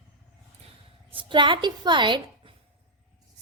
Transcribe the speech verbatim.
Stratified